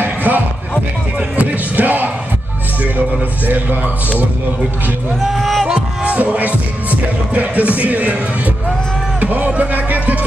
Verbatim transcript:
Caught, pitch dark. Still don't understand why I'm so in love with killing. So I sit and stare up at the ceiling, hoping I get the